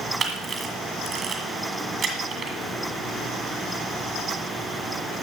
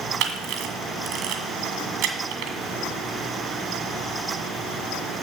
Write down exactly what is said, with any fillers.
(no speech)